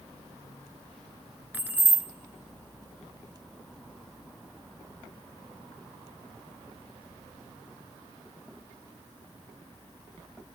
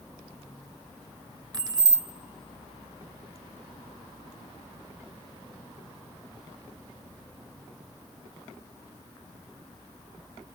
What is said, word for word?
(no speech)